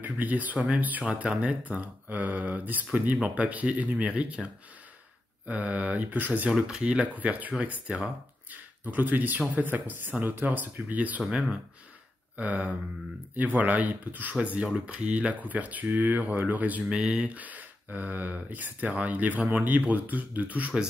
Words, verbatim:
publier soi-même sur Internet, euh, disponible en papier et numérique. Euh, il peut choisir le prix, la couverture, et cetera. Donc l'auto-édition, en fait, ça consiste à un auteur à se publier soi-même. Euh, et voilà, il peut tout choisir, le prix, la couverture, le résumé, euh, et cetera. Il est vraiment libre de tout, de tout choisir.